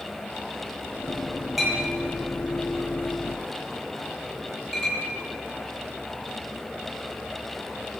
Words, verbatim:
(no speech)